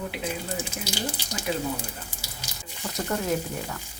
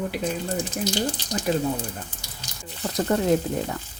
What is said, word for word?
കൂട്ടി കഴിയുമ്പോൾ ഇതിലേക്ക് രണ്ട് വറ്റൽമുളക് ഇടാം, കുറച്ച് കറിവേപ്പില ഇടാം.